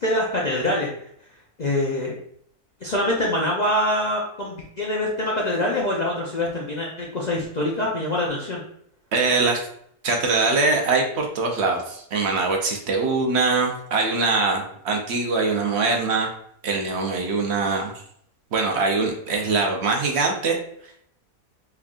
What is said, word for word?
de las catedrales. Eh, ¿Solamente en Managua conviene ver tema catedrales o en las otras ciudades también hay cosas históricas? Me llamó la atención. Eh, las catedrales hay por todos lados. En Managua existe una, hay una antigua, hay una moderna. En León hay una, bueno, hay un, es la más gigante.